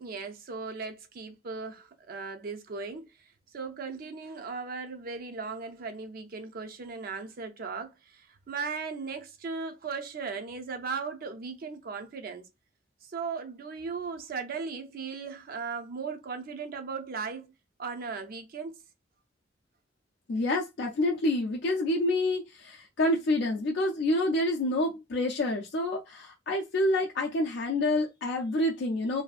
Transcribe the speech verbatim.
Yes, so let's keep uh, uh, this going. So, continuing our very long and funny weekend question and answer talk, my next uh, question is about weekend confidence. So, do you suddenly feel uh, more confident about life on uh, weekends? Yes, definitely. Weekends give me confidence because you know there is no pressure. So I feel like I can handle everything, you know.